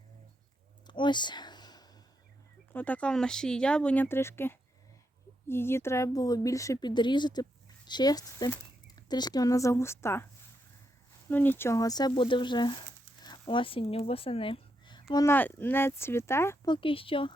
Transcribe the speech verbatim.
Ось отака в нас ще яблуня трішки. Її треба було більше підрізати, чистити. Трішки вона загуста. Ну нічого, це буде вже осінню, восени. Вона не цвіте поки що,